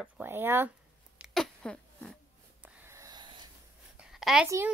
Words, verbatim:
player. As you